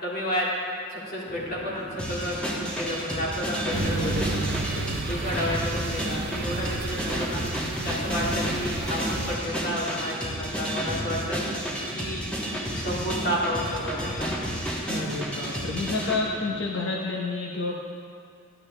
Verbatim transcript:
कमी वयात सक्सेस भेटला पण सगळं सक्सेस केलं म्हणजे आपल्याला भेटलं होतं ते घडवायचं जास्त वाटलं की आपण पडलेला संपूर्ण दाखवलं. तुमच्या घरातल्यांनी किंवा